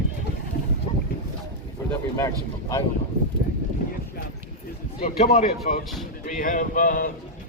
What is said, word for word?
Or that'd be maximum, I don't know. So come on in, folks. We have uh,